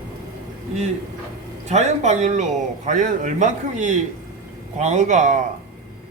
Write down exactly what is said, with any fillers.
이 자연 방열로 과연 얼만큼 이 광어가